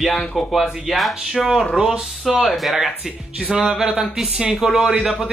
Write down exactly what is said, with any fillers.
bianco quasi ghiaccio, rosso, e beh ragazzi, ci sono davvero tantissimi colori da poter